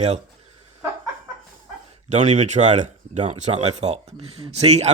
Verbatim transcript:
Don't even try to. Don't. It's not my fault. See, I'm